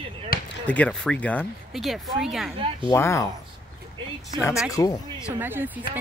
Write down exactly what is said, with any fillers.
They get a free gun? They get a free gun. Wow. So That's imagine, cool. So imagine if you spend